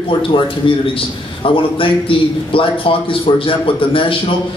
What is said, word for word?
report to our communities. I want to thank the Black Caucus, for example, at the national